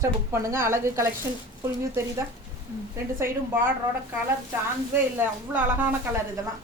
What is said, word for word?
Book பண்ணுங்க. அழகு collection full view தெரியுதா? ரெண்டு சைடும் பார்டரோட கலர் சான்ஸே இல்லை, அவ்வளோ அழகான கலர் இதெல்லாம்.